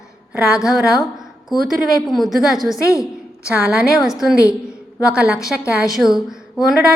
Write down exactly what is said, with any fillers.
రాఘవరావు కూతురి వైపు ముద్దుగా చూసి, చాలానే వస్తుంది. ఒక లక్ష క్యాషు ఉండడానికి